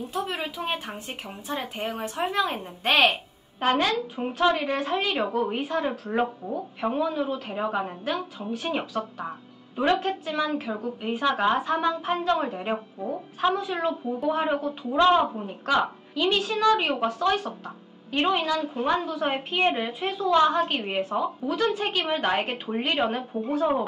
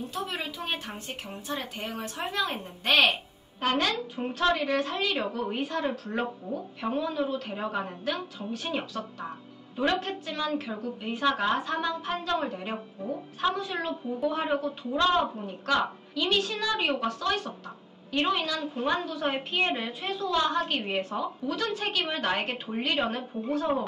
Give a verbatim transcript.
인터뷰를 통해 당시 경찰의 대응을 설명했는데 나는 종철이를 살리려고 의사를 불렀고 병원으로 데려가는 등 정신이 없었다. 노력했지만 결국 의사가 사망 판정을 내렸고 사무실로 보고하려고 돌아와 보니까 이미 시나리오가 써 있었다. 이로 인한 공안부서의 피해를 최소화하기 위해서 모든 책임을 나에게 돌리려는 보고서로